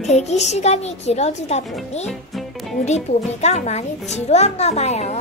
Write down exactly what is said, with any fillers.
대기 시간이 길어지다 보니 우리 봄이가 많이 지루한가 봐요.